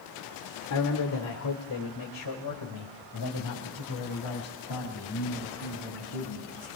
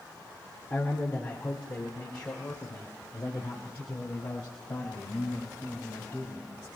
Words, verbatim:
I remember that I hoped they would make short work of me, as I was not particularly well done with numerous things that I do.